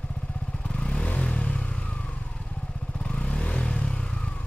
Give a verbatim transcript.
(no speech)